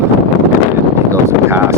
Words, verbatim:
and it goes and casts